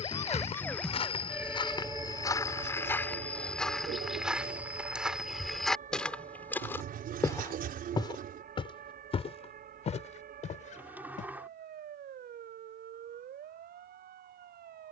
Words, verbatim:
(no speech)